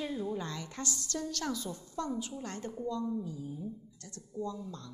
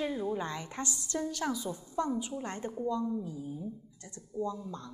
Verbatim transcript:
天如来他身上所放出来的光明，叫做光芒